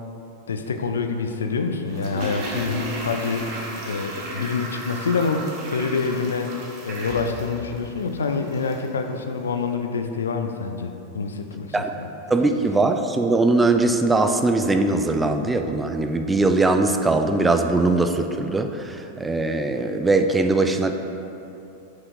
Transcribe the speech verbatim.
destek oluyor gibi hissediyor musun? Yani birinin çıkmasıyla mı çevrelerine yol açtığını düşünüyorsun? Yoksa hani erkek arkadaşlarında bu anlamda bir desteği var mı sence? Bunu hissettiğiniz yani, tabii ki var. Şimdi onun öncesinde aslında bir zemin hazırlandı ya buna. Hani bir, bir yıl yalnız kaldım. Biraz burnum da sürtüldü. Ee, ve kendi başına